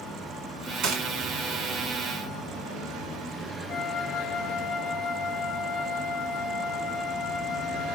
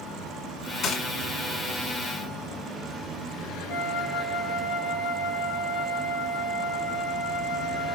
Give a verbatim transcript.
(no speech)